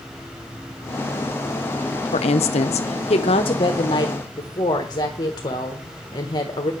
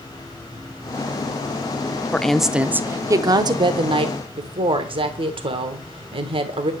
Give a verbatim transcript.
For instance, he had gone to bed the night before exactly at twelve and had